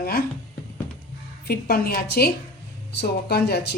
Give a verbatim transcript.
Fit பண்ணியாச்சு. So உக்காந்தாச்சு.